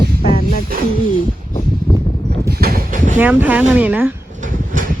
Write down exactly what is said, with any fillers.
แปดนาทีแนมทางทางนี้นะ